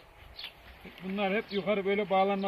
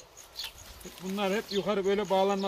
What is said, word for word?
Bunlar hep yukarı böyle bağlanması